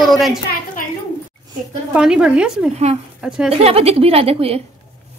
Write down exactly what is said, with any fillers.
Orange पानी भर लिया इसमें। हाँ अच्छा, यहाँ पे दिख भी रहा, देखो ये